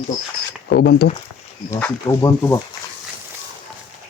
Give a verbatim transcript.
Kauban to? Bakit kauban to ba?